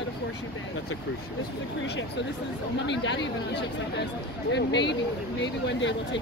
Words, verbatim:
Before ship is. That's a cruise ship. This is a cruise ship. So this is, mommy and daddy have been on ships like this. And maybe, maybe one day we'll take